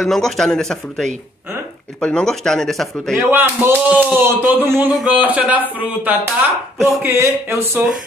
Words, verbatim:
não gostar, né, dessa fruta aí. Hã? Ele pode não gostar, né, dessa fruta aí. Meu amor, todo mundo gosta da fruta, tá? Porque eu sou